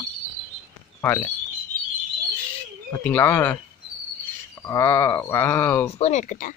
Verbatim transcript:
பாருங்க பார்த்தீங்களா? ஆ wow. Spoon எடுக்கட்டா?